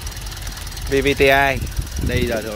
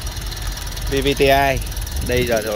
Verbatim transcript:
vê vê tê i đây là